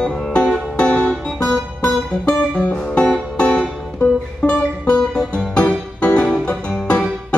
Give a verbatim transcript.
(no speech)